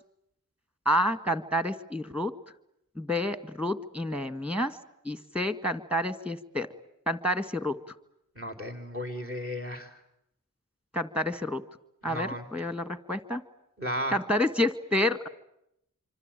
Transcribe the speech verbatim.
A. Cantares y Ruth. B. Ruth y Nehemías. Y C. Cantares y Esther. Cantares y Ruth. No tengo idea. Cantares y Ruth. A no. ver, voy a ver la respuesta. La... Cantares y Esther.